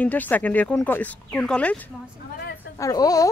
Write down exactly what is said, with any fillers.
Inter second year. কোন কোন college? আর ও